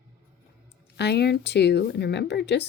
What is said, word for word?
iron two, and remember, just